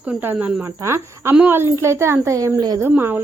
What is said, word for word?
చేసుకుంటాను అనమాట. అమ్మ వాళ్ళ ఇంట్లో అయితే అంత ఏం లేదు, మామూలు